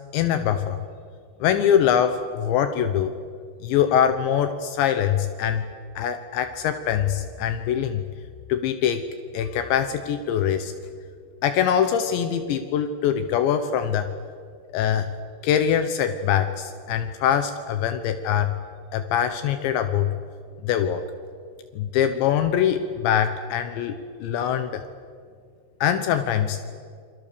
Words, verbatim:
in a buffer. When you love what you do, you are more silence and a- acceptance and willing to be take a capacity to risk. I can also see the people to recover from the uh, career setbacks and fast when they are uh, passionate about their work. They boundary back and l- learned, and sometimes